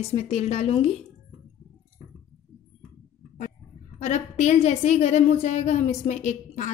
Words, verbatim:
इसमें तेल डालूंगी और अब तेल जैसे ही गर्म हो जाएगा हम इसमें एक